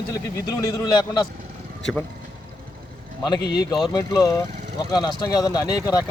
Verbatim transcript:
విధులు నిధులు లేకుండా చెప్పండి. మనకి ఈ గవర్నమెంట్లో ఒక నష్టం కాదండి, అనేక రకాల